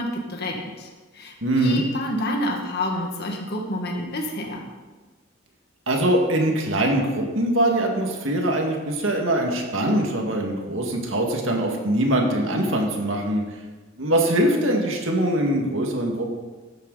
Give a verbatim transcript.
gedrängt. Wie Mhm. waren deine Erfahrungen mit solchen Gruppenmomenten bisher? Also in kleinen Gruppen war die Atmosphäre eigentlich bisher immer entspannt, aber in großen traut sich dann oft niemand, den Anfang zu machen. Was hilft denn die Stimmung in größeren Gruppen?